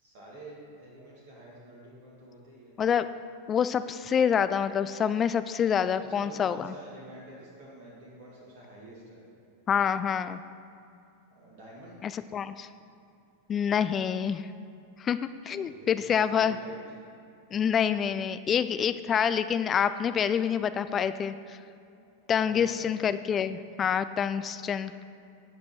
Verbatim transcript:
सारे एलिमेंट्स के highest melting point तो होते ही है। मतलब वो सबसे ज्यादा, मतलब सब में सबसे ज्यादा कौन सा होगा? कौन सा एलिमेंट है जिसका मेल्टिंग पॉइंट सबसे हाईएस्ट है? हाँ हाँ। डायमंड। ऐसा कौन सा? नहीं। फिर से आप। ग्रेफाइट। नहीं नहीं नहीं, एक एक था लेकिन आपने पहले भी नहीं बता पाए थे। Tungsten tungsten. करके है। हाँ, टंगस्टन।